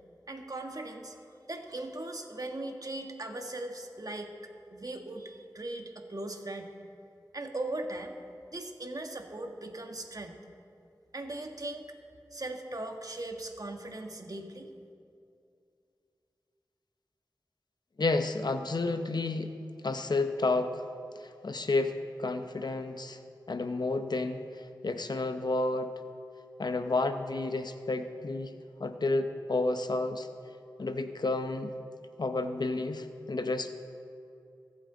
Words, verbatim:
and confidence that improves when we treat ourselves like we would treat a close friend. And over time, this inner support becomes strength. And do you think self talk shapes confidence deeply? Yes, absolutely. A self talk, a shape confidence, and a more than external word, and what we respectfully or tell ourselves, and become our belief and the rest